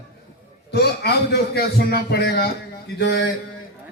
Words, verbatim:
तो अब जो क्या सुनना पड़ेगा कि जो है